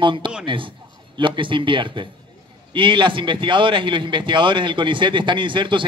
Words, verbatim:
montones lo que se invierte. Y las investigadoras y los investigadores del CONICET están insertos en